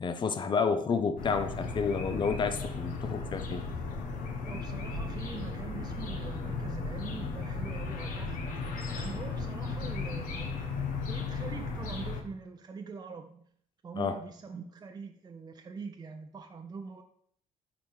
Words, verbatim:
آه، فسح بقى وخروج وبتاع ومش عارف ايه، لو, لو انت عايز تخرج تخرج فيها فين؟ هو بصراحة في مكان اسمه المركز العلمي ده حلو أوي أروحه. يعني هو بصراحة ال- الخليج طبعا جزء من الخليج العربي، فهم اه. بيسموه خليج الخليج، يعني البحر عندهم هو